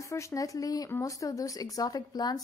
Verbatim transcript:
Unfortunately, most of those exotic plants